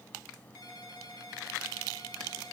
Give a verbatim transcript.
(no speech)